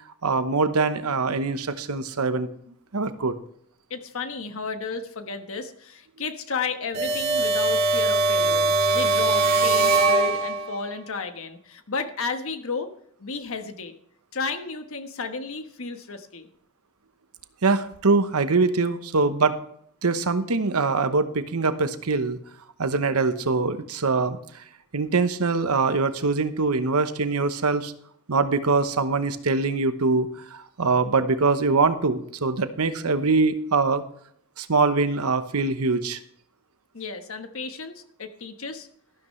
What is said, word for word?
uh, more than uh, any instructions even ever could. It's funny how adults forget this. Kids try everything without fear of failure. They draw, paint, build, and fall and try again. But as we grow, we hesitate. Trying new things suddenly feels risky. Yeah, true. I agree with you. So, but there's something uh, about picking up a skill as an adult. So it's uh, intentional. Uh, you are choosing to invest in yourselves, not because someone is telling you to, uh, but because you want to. So that makes every uh, small win uh, feel huge. Yes, and the patience it teaches.